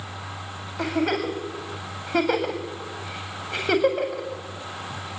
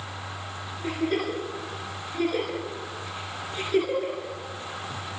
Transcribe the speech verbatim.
(no speech)